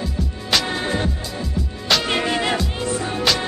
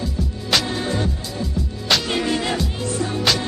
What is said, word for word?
(no speech)